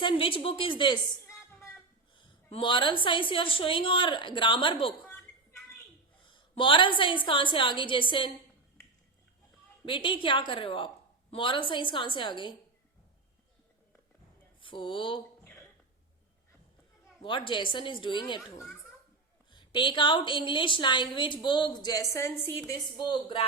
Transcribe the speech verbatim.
Then which book is this? Moral science you are showing or grammar book? Moral science कहाँ से आ गई जैसन? बेटी क्या कर रहे हो आप? Moral science कहाँ से आ गई? Fo. What Jason is doing at home? Take out English language book. Jason, see this book.